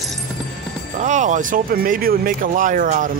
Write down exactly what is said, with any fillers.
Oh, I was hoping maybe it would make a liar out of me.